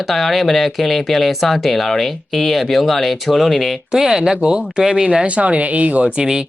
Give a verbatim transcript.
တာယာတဲ့မနေ့ခင်းလေးပြန်လဲစတင်လာတော့တယ်အေးရဲ့ပြုံးကလည်းချိုးလုံးနေတယ်သူ့ရဲ့လက်ကိုတွဲပြီးလမ်းလျှောက်နေတဲ့အေးကိုကြည့်ပြီး